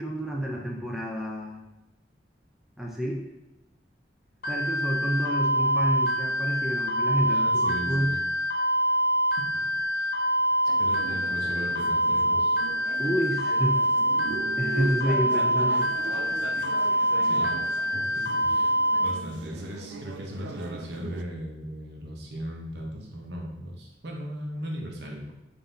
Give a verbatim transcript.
durante la temporada así. O sea, el crossover con todos los compañeros que aparecieron con la gente de la Liverpool. El crossover de los hijos. Uy, eso es muy interesante. Bastante, es, creo que es una celebración de los cien tantos, o no, los, bueno, un aniversario.